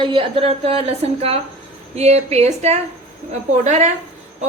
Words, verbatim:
ये अदरक लहसुन का ये पेस्ट है, पाउडर है